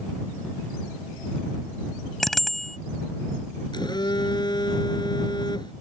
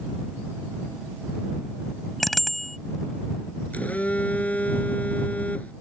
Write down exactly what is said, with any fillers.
Mm.